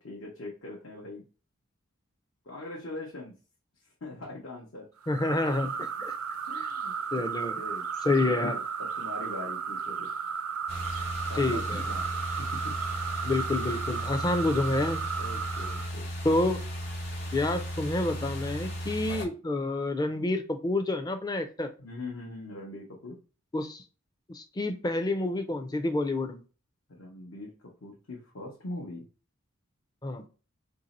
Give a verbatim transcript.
ठीक है, चेक करते हैं भाई। Congratulations, right answer. चलो सही है यार, तुम्हारी बारी, पूछो। ठीक है, बिल्कुल बिल्कुल आसान पूछूंगा यार। तो यार तुम्हें बताना है कि रणबीर कपूर जो है ना अपना एक्टर, रणबीर कपूर, उस उसकी पहली मूवी कौन सी थी बॉलीवुड में? रणबीर कपूर की फर्स्ट मूवी? हाँ